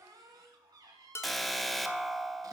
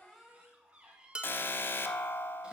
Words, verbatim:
(no speech)